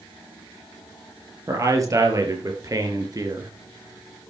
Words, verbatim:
Her eyes dilated with pain and fear.